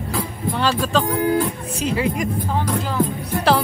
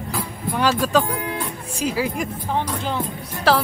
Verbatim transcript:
Mga gutok. Serious. Tom Jones. Tom